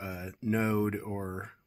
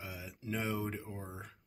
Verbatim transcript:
uh, node or